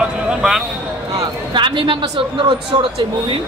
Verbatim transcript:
Family members అందరూ వచ్చి చూడొచ్చు ఈ మూవీ.